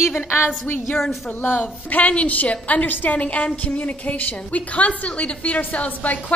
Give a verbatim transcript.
Even as we yearn for love, companionship, understanding, and communication, we constantly defeat ourselves by questioning